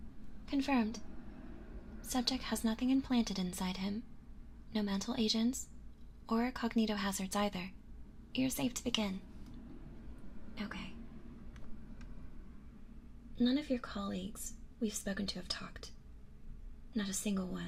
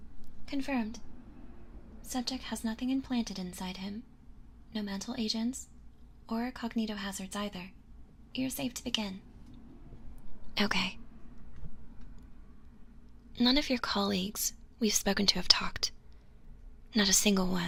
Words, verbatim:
Confirmed. Subject has nothing implanted inside him. No mental agents, or cognitohazards either. You're safe to begin. Okay. None of your colleagues we've spoken to have talked. Not a single one.